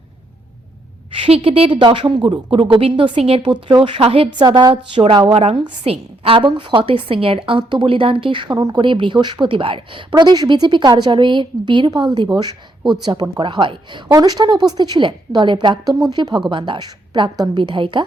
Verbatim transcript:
শিখদের দশম গুরু গুরু গোবিন্দ সিং এর পুত্র সাহেবজাদা জোরাওয়ারাং সিং এবং ফতেহ সিং এর আত্মবলিদানকে স্মরণ করে বৃহস্পতিবার প্রদেশ বিজেপি কার্যালয়ে বীরবল দিবস উদযাপন করা হয়। অনুষ্ঠানে উপস্থিত ছিলেন দলের প্রাক্তন মন্ত্রী ভগবান দাস, প্রাক্তন বিধায়িকা